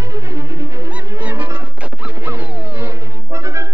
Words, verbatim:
(no speech)